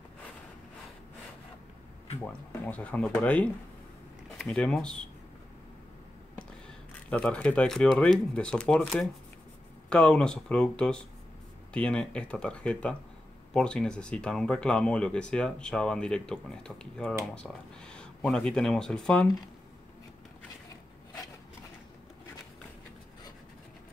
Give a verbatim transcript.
Bueno, vamos dejando por ahí. Miremos la tarjeta de CryoRig de soporte. Cada uno de sus productos tiene esta tarjeta por si necesitan un reclamo o lo que sea, ya van directo con esto aquí. Ahora vamos a ver. Bueno, aquí tenemos el fan.